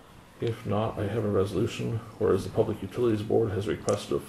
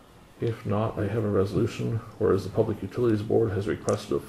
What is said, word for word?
If not, I have a resolution, whereas the Public Utilities Board has requested a